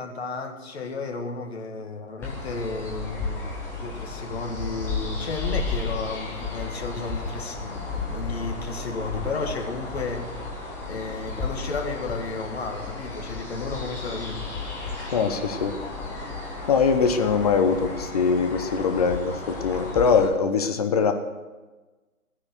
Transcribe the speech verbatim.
Cioè io ero uno che veramente due tre secondi, cioè non è che ero ansioso ogni tre, ogni tre secondi, però cioè comunque eh, quando uscì la pecora vivevo male, capito? Cioè dipendeva come sarà lì. Ah sì sì. No, io invece non ho mai avuto questi, questi problemi per fortuna, però ho visto sempre la